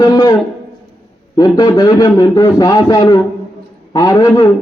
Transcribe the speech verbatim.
ఎంతో ధైర్యం, ఎంతో సాహసాలు ఆ రోజు